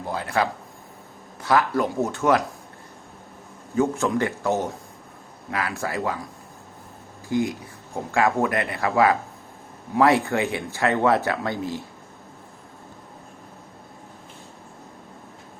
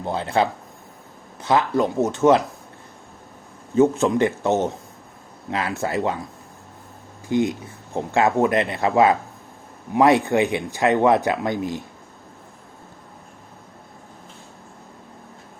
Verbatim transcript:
บ่อยนะครับพระหลวงปู่ทวดยุคสมเด็จโตงานสายวังที่ผมกล้าพูดได้นะครับว่าไม่เคยเห็นใช่ว่าจะไม่มี